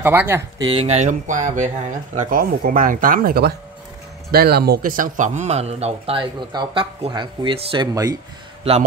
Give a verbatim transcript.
Các bác nha, thì ngày hôm qua về hàng á, là có một con ba tám này các bác. Đây là một cái sản phẩm mà đầu tay cao cấp của hãng quy ét xê Mỹ, là một